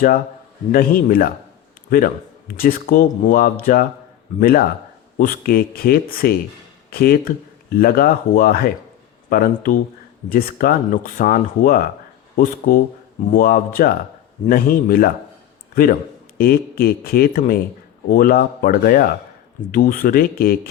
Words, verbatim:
मुआवजा नहीं मिला। विराम, जिसको मुआवजा मिला उसके खेत से खेत लगा हुआ है, परंतु जिसका नुकसान हुआ उसको मुआवजा नहीं मिला। विराम, एक के खेत में ओला पड़ गया, दूसरे के